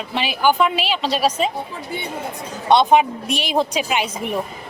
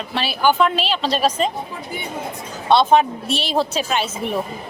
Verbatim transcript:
মানে অফার নেই আপনাদের কাছে? অফার দিয়েই হচ্ছে প্রাইসগুলো।